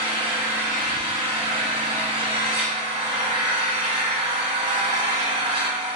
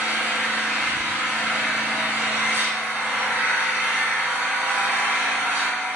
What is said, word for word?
(no speech)